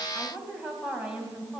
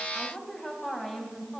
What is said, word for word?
I wonder how far I am from home.